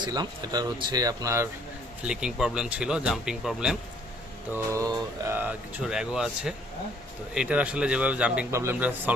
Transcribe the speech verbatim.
ছিলাম এটার হচ্ছে আপনার ফ্লিকিং প্রবলেম ছিল, জাম্পিং প্রবলেম, তো কিছু র্যাগও আছে। তো এটার আসলে যেভাবে জাম্পিং প্রবলেমটা